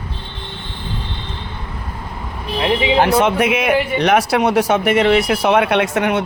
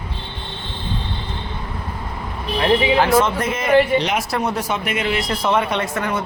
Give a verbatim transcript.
সব থেকে লাস্টের মধ্যে সব থেকে রয়েছে সবার কালেকশনের মধ্যে